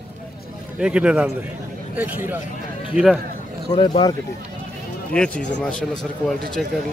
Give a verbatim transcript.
ये कितने दाम दे? एक खीरा खीरा थोड़ा बाहर कटी। ये चीज़ है माशाल्लाह सर, क्वालिटी चेक कर लो।